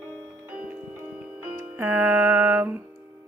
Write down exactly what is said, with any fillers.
Um,